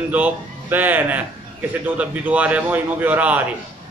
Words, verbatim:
Bene, che si è dovuto abituare a i nuovi orari.